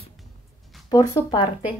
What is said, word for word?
Por su parte,